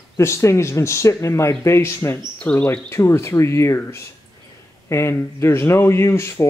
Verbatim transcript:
This thing has been sitting in my basement for like two or three years, and there's no use for